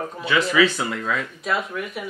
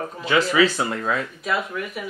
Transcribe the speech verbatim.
Como just quiera. Recently, right? Just recently.